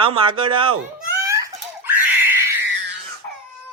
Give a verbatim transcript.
આમ આગળ આવ.